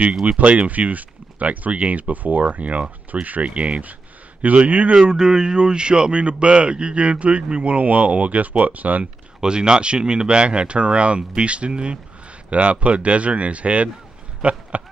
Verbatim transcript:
We played him a few, like three games before, you know, three straight games. He's like, you never did, you always shot me in the back, you can't take me one on one. Well, guess what, son? Was he not shooting me in the back and I turn around and beasted him? Did I put a desert in his head?